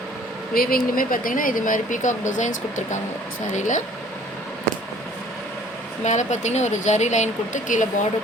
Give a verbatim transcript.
வீவிங்லையுமே பார்த்தீங்கன்னா இது மாதிரி பீகாக் டிசைன்ஸ் கொடுத்துருக்காங்க சாரியில். மேலே பார்த்தீங்கன்னா ஒரு ஜரி லைன் கொடுத்து கீழே பார்டர்